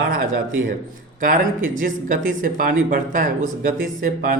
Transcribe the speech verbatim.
बाढ़ आ जाती है। कारण कि जिस गति से पानी बढ़ता है उस गति से पानी